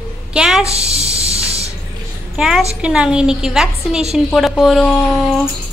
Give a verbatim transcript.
Cash கேஷ்க்கு நாங்கள் இன்றைக்கி vaccination போட போகிறோம்.